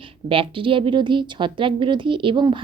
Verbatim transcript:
bacteria বিরোধী, ছত্রাক বিরোধী এবং